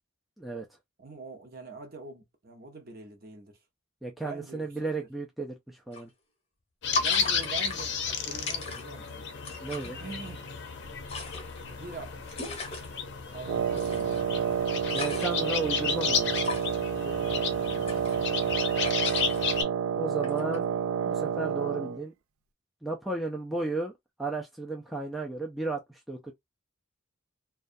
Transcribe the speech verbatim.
Evet. Ama o yani hadi o yani o da bireyli değildir. Ya kendisine Bence bilerek büyük dedirtmiş falan. Bence bence neydi? Ya. Yani sen buna uydurma mı? O zaman bu sefer doğru bildin. Napolyon'un boyu araştırdığım kaynağa göre bir altmış dokuz.